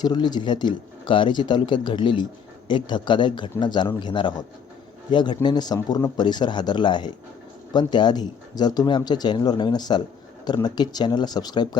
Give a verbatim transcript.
गडचिरोली जिल्ह्यातील कारेजी तालुक्यात घडलेली एक धक्कादायक घटना जाणून घेणार आहोत. या घटनेने संपूर्ण परिसर हादरला आहे. पण त्याआधी जर तुम्ही आमच्या चॅनलवर नवीन असाल तर नक्कीच चॅनलला सबस्क्राईब करा.